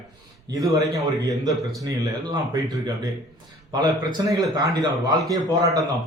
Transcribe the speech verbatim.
இது வரைக்கும் அவருக்கு எந்த பிரச்சனையும் இல்லை, எல்லாம் போயிட்டு இருக்கு. அப்படியே பல பிரச்சனைகளை தாண்டி தான் அவர் வாழ்க்கையே போராட்டம் தான்.